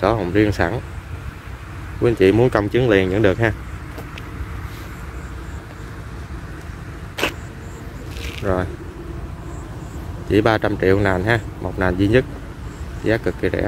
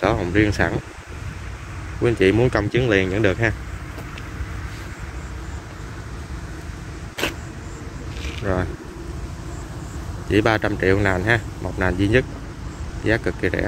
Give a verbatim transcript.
Đó, hồng riêng sẵn. Quý anh chị muốn công chứng liền vẫn được ha. Rồi. Chỉ ba trăm triệu nền ha, một nền duy nhất. Giá cực kỳ rẻ.